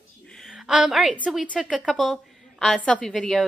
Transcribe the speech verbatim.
Um, all right, so we took a couple uh, selfie videos